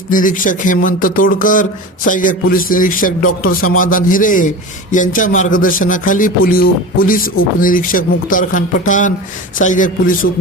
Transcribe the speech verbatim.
निरीक्षक हेमंत तोडकर, सहाय्यक पोलीस निरीक्षक डॉक्टर समाधान हिरे यांच्या मार्गदर्शनाखाली पोलीस उपनिरीक्षक मुख्तार खान पठाण, सहाय्यक पोलीस उप